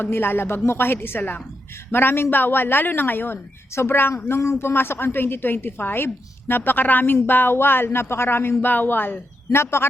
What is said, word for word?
pag nilalabag mo kahit isa lang. Maraming bawal, lalo na ngayon. Sobrang, nung pumasok ang twenty twenty-five, napakaraming bawal, napakaraming bawal, napakaraming